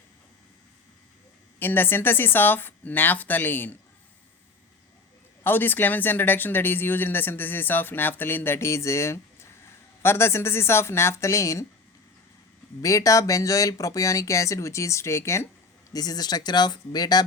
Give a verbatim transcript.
in the synthesis of naphthalene. How this Clemmensen reduction that is used in the synthesis of naphthalene, that is uh, for the synthesis of naphthalene, beta benzoyl propionic acid which is taken. This is the structure of beta